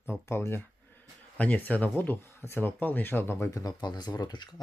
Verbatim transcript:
на опалення. А ні, це на воду, а це на опалення, ще одна майби на опалення, звороточка.